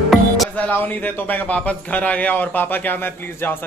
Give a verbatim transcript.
allow नहीं थे तो मैं वापस घर आ गया और पापा क्या मैं प्लीज जा सकता